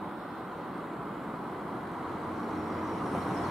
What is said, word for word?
(no speech)